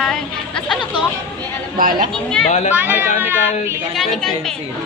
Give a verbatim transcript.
Tapos ano to? Bala? Bala ng mechanical, mechanical pencil.